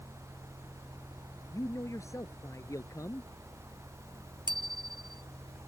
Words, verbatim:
You know yourself why he'll come.